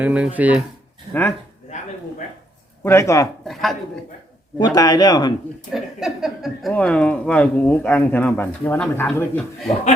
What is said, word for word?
หนึ่งหนึ่งสี่นะผู้ใดก่อนผู้ตายแล้วหันโอ้ยว่ากูอุกอังแค่นั้นบันนี่ว่าน้ำไปทานด้วยกี่